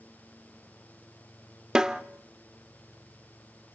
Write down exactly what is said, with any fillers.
(no speech)